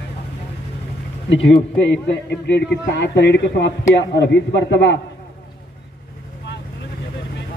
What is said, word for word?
निश्चित रूप से इस एम ग्रेड के साथ परेड को समाप्त किया और अभी इस मर्तबा